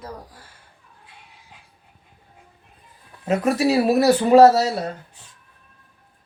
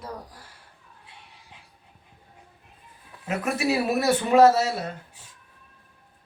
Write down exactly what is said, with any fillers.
ಪ್ರಕೃತಿ ನಿನ್ನ ಮಗನೇ ಸುಂಬಳ ಅದ ಇಲ್ಲ